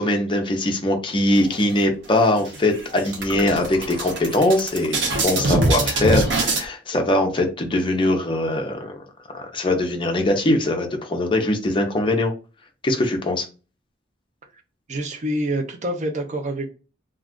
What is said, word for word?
domaine d'investissement qui, qui n'est pas en fait aligné avec tes compétences et ton savoir-faire, ça va en fait devenir, euh, ça va devenir négatif, ça va te prendre juste des inconvénients. Qu'est-ce que tu penses? Je suis euh, tout à fait d'accord avec